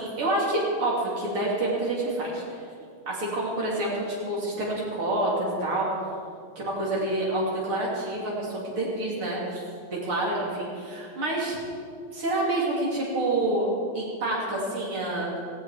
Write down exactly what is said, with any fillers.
Eu acho que, óbvio, que deve ter muita gente que faz. Assim como, por exemplo, tipo, o sistema de cotas e tal, que é uma coisa ali autodeclarativa, a pessoa que diz, né? Declara, enfim. Mas será mesmo que, tipo, impacta assim a